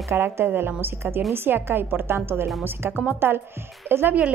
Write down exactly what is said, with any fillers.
El carácter de la música dionisíaca y por tanto de la música como tal es la violencia